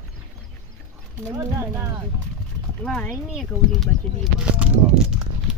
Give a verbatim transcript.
Wahay niya ka uli ba siya di ba?